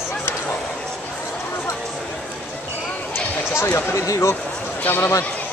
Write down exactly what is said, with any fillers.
Thanks, I saw you up in Hugo, cameraman.